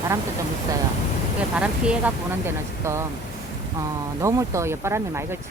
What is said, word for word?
바람도 좀 있어요. 바람 피해갖고 오는 데는 지금 어, 너무 또 옆바람이 많이 걸치